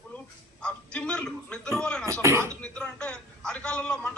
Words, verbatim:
తిమ్మిర్లు నిద్రపోలేను అసలు. రాత్రి నిద్ర అంటే అరికాలంలో మంట